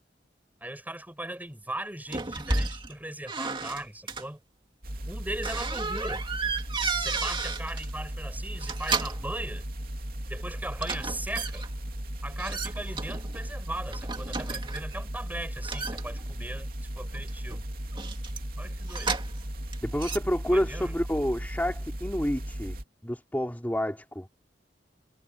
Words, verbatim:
Aí os caras compartilham, tem vários jeitos diferentes de preservar a carne, sacou? Um deles é na gordura. Você parte a carne em vários pedacinhos e faz na banha. Depois que a banha seca, a carne fica ali dentro preservada, sacou? Até, até, até um tablete assim, que você pode comer tipo aperitivo. Olha que doido. Depois você procura sobre o Shark Inuit dos povos do Ártico.